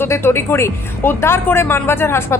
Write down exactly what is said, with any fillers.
তড়িঘড়ি উদ্ধার করে মানবাজার হাসপাতাল